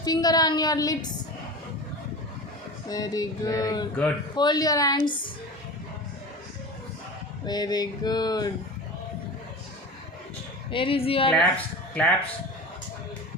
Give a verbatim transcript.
Finger on your lips. Very good. Very good. Hold your hands. Very good. Where is your claps? Claps.